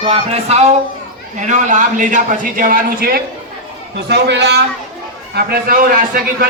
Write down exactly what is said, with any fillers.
તો આપણે સૌ એનો લાભ લીધા પછી જવાનું છે. તો સૌ પહેલા આપણે સૌ રાષ્ટ્રગીત